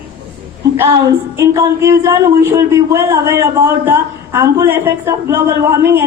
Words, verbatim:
counts. In conclusion, we should be well aware about the harmful effects of global warming